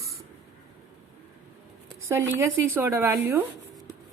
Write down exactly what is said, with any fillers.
So legacies oda value